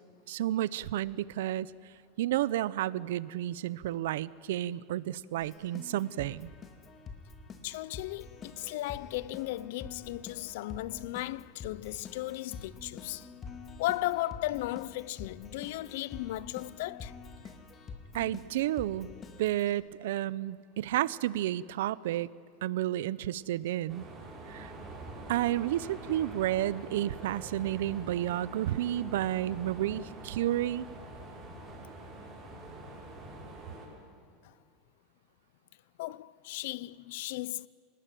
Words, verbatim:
so much fun because you know they'll have a good reason for liking or disliking something. Totally, it's like getting a glimpse into someone's mind through the stories they choose. What about the non fictional? Do you read much of that? I do, but um, it has to be a topic I'm really interested in. I recently read a fascinating biography by Marie Curie. Oh, she she's